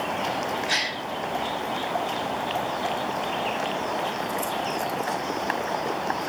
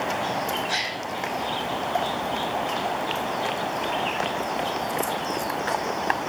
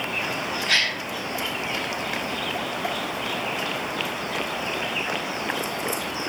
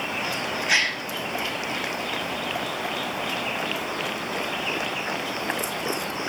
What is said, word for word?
(no speech)